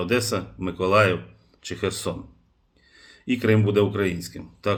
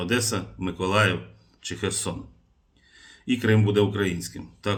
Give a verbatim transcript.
Одеса, Миколаїв чи Херсон. І Крим буде українським.